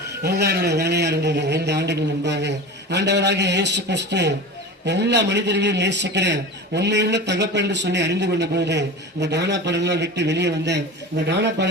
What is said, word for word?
இதுதான் வேலையா இருந்தது. ஐந்து ஆண்டுகள் முன்பாக ஆண்டவராகிய இயேசு கிறிஸ்து எல்லா மனிதர்களையும் நேசிக்கிற உண்மையுள்ள தகப்பன் என்று சொல்லி அறிந்து கொண்ட போது இந்த கானா படங்களை விட்டு வெளியே வந்த இந்த கானா